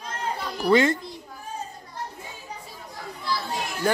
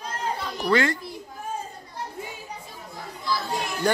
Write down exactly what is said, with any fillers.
Oui.